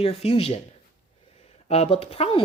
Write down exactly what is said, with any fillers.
nuclear fusion. Uh, but the problem